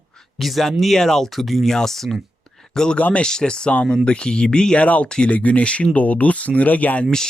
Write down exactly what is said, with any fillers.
Gizemli yeraltı dünyasının Gılgameş destanındaki gibi yeraltı ile güneşin doğduğu sınıra gelmiş